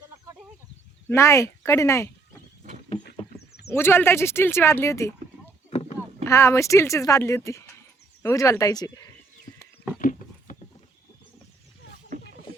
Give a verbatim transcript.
नाही कधी नाही. उज्ज्वलताईची स्टीलची बादली होती. हा मग स्टीलचीच बादली होती उज्ज्वलताईची.